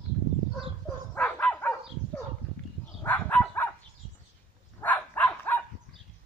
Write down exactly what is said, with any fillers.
(no speech)